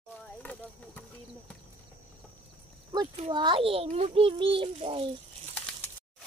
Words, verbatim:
Một chúa gì một bim bim đây.